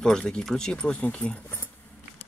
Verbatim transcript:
Теж такі ключі простенькі.